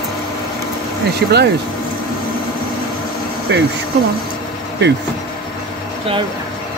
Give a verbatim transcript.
There she blows. Boosh, come on. Boosh. So